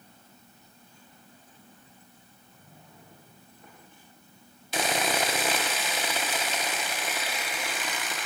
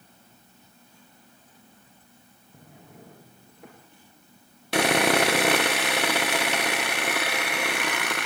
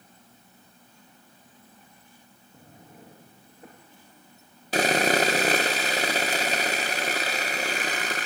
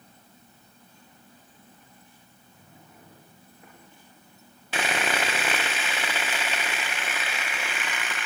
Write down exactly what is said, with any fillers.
(no speech)